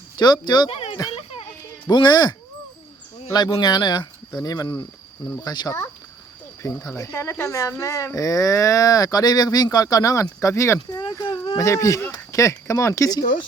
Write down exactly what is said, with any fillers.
จุ๊บจุ๊บบูงาไล่บูงาหน่อยเหรอตัวนี้มันมันไม่ค่อยชอบพิงเท่าไหร่เอ๊ะกอดได้พี่พิงกอดกอดน้องก่อนกอดพี่ก่อนไม่ใช่พี่โอเค come on kiss